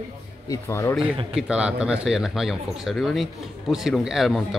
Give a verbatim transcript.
Itt van Roli, kitaláltam ezt, hogy ennek nagyon fogsz örülni. Puszilunk, elmondtam